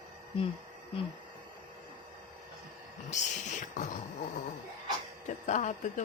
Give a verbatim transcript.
Hmm. Hmm. Katato ka.